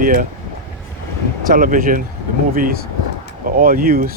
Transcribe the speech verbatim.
media, television, the movies are all used